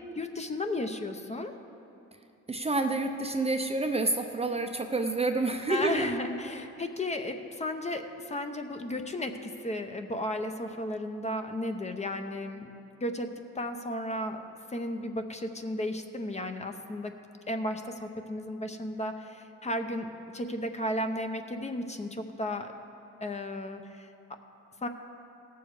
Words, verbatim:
Yurt dışında mı yaşıyorsun? Şu anda yurt dışında yaşıyorum ve sofraları çok özlüyorum. Peki e, sence sence bu göçün etkisi e, bu aile sofralarında nedir? Yani göç ettikten sonra senin bir bakış açın değişti mi? Yani aslında en başta sohbetimizin başında her gün çekirdek ailemle yemek yediğim için çok da e, a-